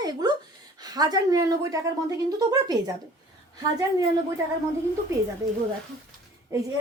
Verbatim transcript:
এগুলো হাজার নিরানব্বই টাকার মধ্যে কিন্তু তোমরা পেয়ে যাবে, হাজার নিরানব্বই টাকার মধ্যে কিন্তু পেয়ে যাবে এগুলো। দেখো এই যে